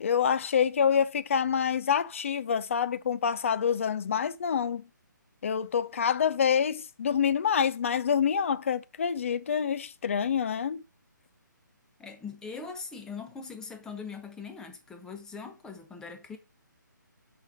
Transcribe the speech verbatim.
Eu achei que eu ia ficar mais ativa, sabe, com o passar dos anos, mas não. Eu tô cada vez dormindo mais, mais dorminhoca, acredita? Estranho, né? É, eu, assim, eu não consigo ser tão dorminhoca que nem antes, porque eu vou dizer uma coisa, quando eu era criança.